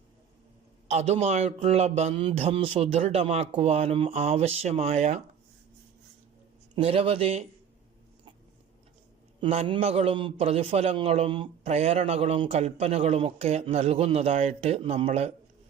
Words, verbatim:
അതുമായിട്ടുള്ള ബന്ധം സുദൃഢമാക്കുവാനും ആവശ്യമായ നിരവധി നന്മകളും പ്രതിഫലങ്ങളും പ്രേരണകളും കൽപ്പനകളുമൊക്കെ നൽകുന്നതായിട്ട് നമ്മൾ